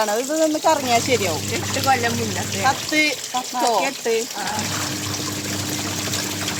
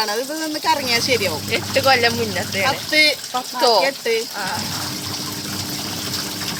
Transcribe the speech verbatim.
ഇതൊന്ന് കറങ്ങിയാൽ ശരിയാവും. എട്ട് കൊല്ലം മുന്നത്തെ പത്ത് പത്തോ എട്ട്